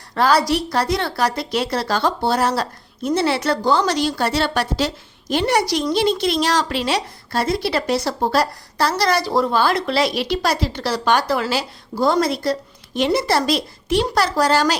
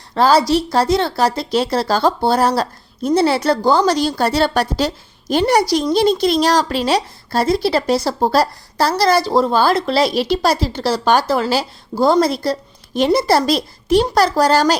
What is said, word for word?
ராஜி கதிரை காத்து கேட்கறதுக்காக போகிறாங்க. இந்த நேரத்தில் கோமதியும் கதிரை பார்த்துட்டு என்னாச்சு இங்கே நிற்கிறீங்க அப்படின்னு கதிர்கிட்ட பேச போக தங்கராஜ் ஒரு வார்டுக்குள்ளே எட்டி பார்த்துட்டு இருக்கிறத பார்த்த உடனே கோமதிக்கு என்ன தம்பி தீம் பார்க் வராமல்